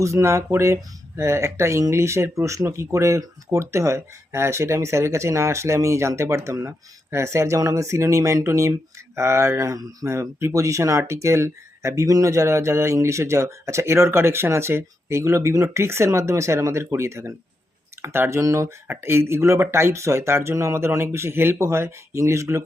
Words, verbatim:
Use না করে একটা ইংলিশের প্রশ্ন কি করে করতে হয় সেটা আমি স্যারের কাছে না আসলে আমি জানতে পারতাম না। স্যার যেমন আমাদের সিনোনিম, অ্যান্টোনিম আর প্রিপোজিশন, আর্টিকেল, বিভিন্ন যারা যারা ইংলিশের যা আচ্ছা এরর কারেকশান আছে, এইগুলো বিভিন্ন ট্রিক্সের মাধ্যমে স্যার আমাদের করিয়ে থাকেন। তার জন্য এই এগুলো আবার টাইপস হয়, তার জন্য আমাদের অনেক বেশি হেল্পও হয় ইংলিশগুলো